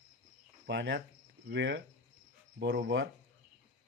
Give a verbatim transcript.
पाण्यात वेळ बरोबर